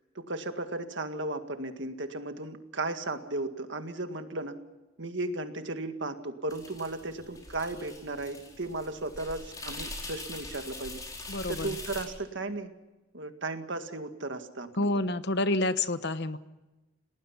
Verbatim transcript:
तो कशाप्रकारे चांगला वापरण्यात येईल, त्याच्यामधून काय साध्य होतं? आम्ही जर म्हटलं ना, मी एक घंट्याची रील पाहतो, परंतु मला त्याच्यातून काय भेटणार आहे, ते मला स्वतःलाच आम्ही प्रश्न विचारला पाहिजे. त्याचं बरोबर. उत्तर असतं, "काय नाही, अ, टाईमपास" हे उत्तर असतं आपलं. हो ना, थोडा रिलॅक्स होत आहे मग.